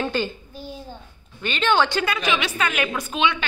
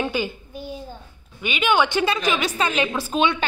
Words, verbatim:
ఏంటి వీడియో వచ్చిన తర్వాత చూపిస్తానులే ఇప్పుడు స్కూల్